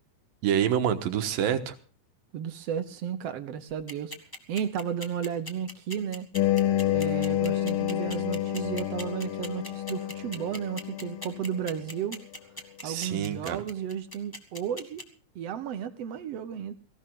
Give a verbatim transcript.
E aí, meu mano, tudo certo? Tudo certo, sim, cara, graças a Deus. Hein, tava dando uma olhadinha aqui, né? É, eu gosto sempre de ver as notícias e eu tava vendo aqui as notícias do futebol, né? Ontem teve Copa do Brasil, alguns Sim, cara. jogos e hoje tem. Hoje e amanhã tem mais jogo ainda.